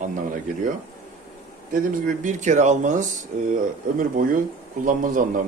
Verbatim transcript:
anlamına geliyor. Dediğimiz gibi bir kere almanız ömür boyu kullanmanız anlamına